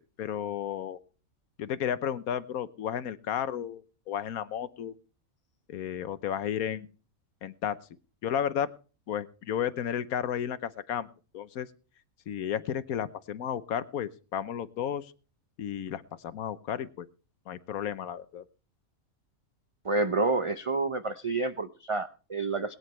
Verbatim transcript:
Pero yo te quería preguntar, bro, ¿tú vas en el carro o vas en la moto eh, o te vas a ir en, en taxi? Yo la verdad, pues yo voy a tener el carro ahí en la casa campo. Entonces, si ella quiere que la pasemos a buscar, pues vamos los dos y las pasamos a buscar y pues no hay problema, la verdad. Pues, bro, eso me parece bien porque, o sea, en la casa